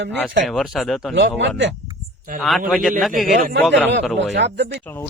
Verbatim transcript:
આજ કઈ વરસાદ હતો ને સવારનો આઠ વાગે નક્કી કર્યું પ્રોગ્રામ કરવો હોય